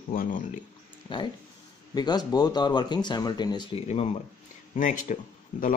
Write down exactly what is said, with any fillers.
one only, right? Because both are working simultaneously, remember. Next, the